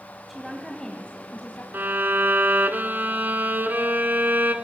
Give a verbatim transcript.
Tiran Canenas,